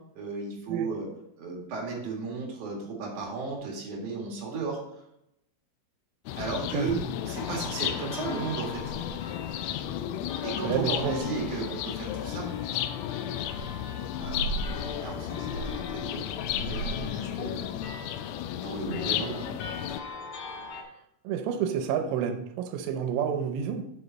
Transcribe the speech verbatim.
Heu, il faut, Mmh. heu heu, pas mettre de montre, heu, trop apparente, si jamais on sort dehors. Alors que, c'est pas censé être comme ça le monde, en fait. Et quand Ouais, on mais je voit en pense Asie et qu'on peut faire tout ça bah, là, on se dit: «Mais en fait, heu, tu peux, dans le concret». Mais je pense que c'est ça le problème. Je pense que c'est l'endroit où nous vivons.